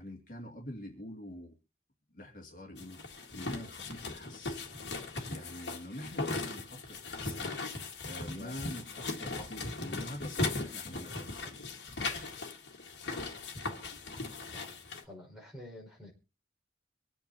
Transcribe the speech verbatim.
يعني كانوا قبل يقولوا نحن صغار يقولوا المال خفيف الحس، يعني إنه نحن لازم نخفف آه، ما نتأثر فيه، وهذا صح نحن هلا نحن نحن